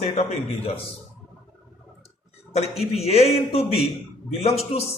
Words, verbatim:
set of integers. তাহলে if a into b belongs to